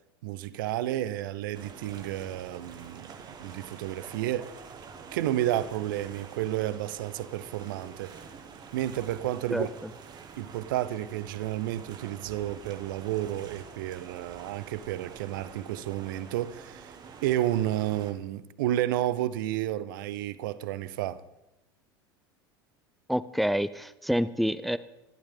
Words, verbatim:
musicale e all'editing ehm, di fotografie che non mi dà problemi, quello è abbastanza performante. Mentre per quanto riguarda Certo. il portatile che generalmente utilizzo per lavoro e per, eh, anche per chiamarti in questo momento, è un, um, un Lenovo di ormai quattro anni fa. Ok, senti, eh,